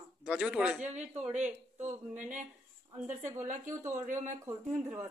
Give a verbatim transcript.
दरवाजे भी तोड़े दरवाजे भी तोड़े तो मैंने अंदर से बोला क्यों तोड़ रहे हो, मैं खोलती हूँ दरवाजा।